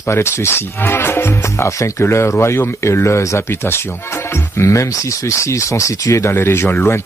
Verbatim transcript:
disparaître ceux-ci, afin que leur royaume et leurs habitations, même si ceux-ci sont situés dans les régions lointaines,